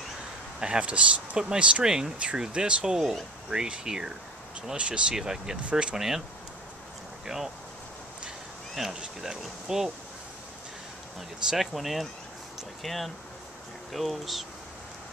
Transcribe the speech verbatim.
I have to put my string through this hole right here. So let's just see if I can get the first one in. There we go. And I'll just give that a little pull. I'll get the second one in if I can. There it goes.